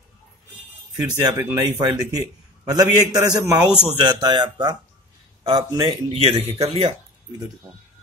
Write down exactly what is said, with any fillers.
फिर से आप एक नई फाइल देखिए, मतलब ये एक तरह से माउस हो जाता है आपका। आपने ये देखिए कर लिया, इधर दिखाओ।